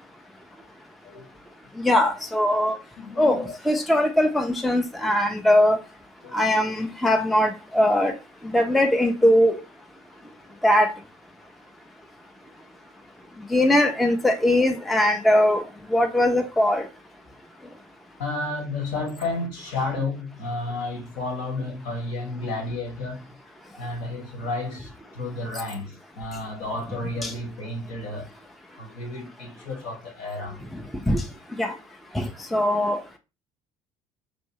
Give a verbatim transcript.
Yeah, so oh, historical functions, and uh, I am have not uh, developed into that Gainer in the A's, and uh, what was it called? Uh, the serpent's shadow, uh, it followed a young gladiator and his rise through the ranks. Uh, the author really painted uh, vivid pictures of the era. Yeah, so